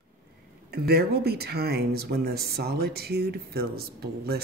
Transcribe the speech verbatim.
There will be times when the solitude feels blissful.